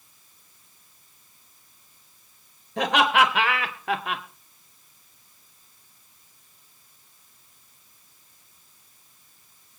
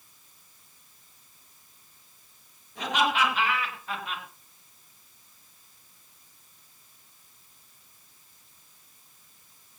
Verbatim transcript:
(no speech)